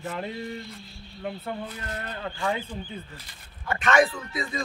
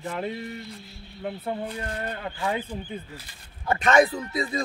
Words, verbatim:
गाड़ी लमसम हो गया है अट्ठाईस उनतीस दिन अट्ठाईस उनतीस दिन